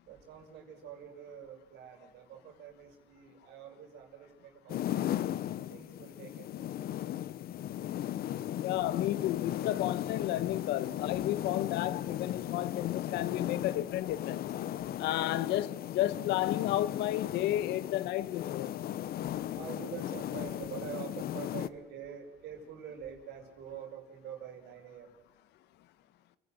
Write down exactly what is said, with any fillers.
That sounds like a solid uh, plan. The buffer time is key. I always underestimate how long things will take it. Yeah, me too. It's a constant learning curve. I we found that even small changes can be make a different difference. And just just planning out my day at the night before. I shouldn't expect, but I often find my care- careful late plans go out of window by nine a m.